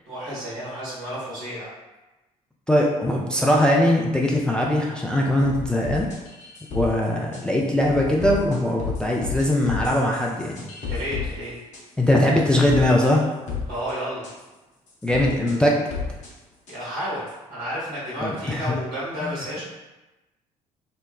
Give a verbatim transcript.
واحد زهقان وحاسس ان انا فظيع. طيب بصراحة يعني انت جيت لي في ملعبي عشان انا كمان كنت زهقان ولقيت لعبة كده وكنت عايز لازم العبها مع حد يعني. يا ريت يا ريت. انت بتحب التشغيل دماغ صح؟ اه يلا. جامد متأكد. يا حاول. انا عارف انك دماغك تقيلة وجامدة بس قشطة.